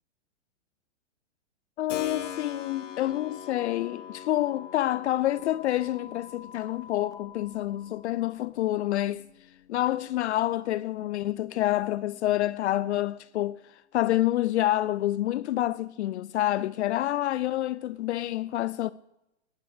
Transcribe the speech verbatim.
Ai, assim, eu não sei. Tipo, tá, talvez eu esteja me precipitando um pouco, pensando super no futuro, mas na última aula teve um momento que a professora tava, tipo, fazendo uns diálogos muito basiquinhos, sabe? Que era, ai, oi, tudo bem? Qual é o seu